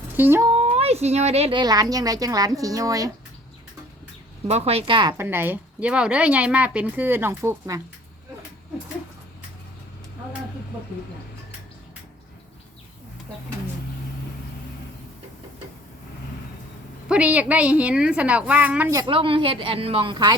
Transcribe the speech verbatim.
ขี้ย้อยขี้ย้อยเด้เลยหลานยังไงจังหลานขี้ย้อยบ่ค่อยกล้าปันใดอย่าเว้าเด้อใหญ่มาเป็นคือน้องฟุกนะพอดีอยากได้เห็นสนอกวางมันอยากลงเฮ็ดอันมองขาย